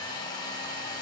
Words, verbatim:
(no speech)